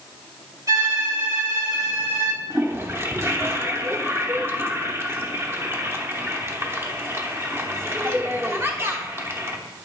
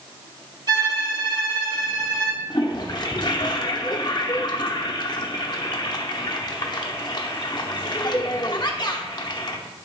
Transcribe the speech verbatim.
(no speech)